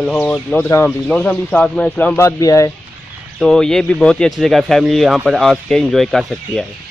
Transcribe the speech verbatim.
लोधराम भी लोधराम भी साथ में इस्लामाबाद भी है, तो ये भी बहुत ही अच्छी जगह है, फैमिली यहाँ पर आज के एंजॉय कर सकती है।